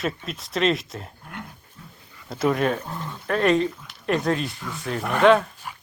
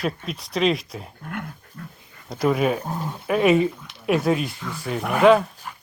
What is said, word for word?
підстригти. А то вже ей, ей заріс сильно, так? Да?